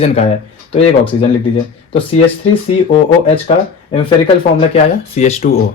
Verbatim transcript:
Oxygen का है तो एक ऑक्सीजन लिख दीजिए। तो सी एच थ्री सी ओ ओ एच का एम्फेरिकल फॉर्मूला क्या आया, सी एच टू ओ।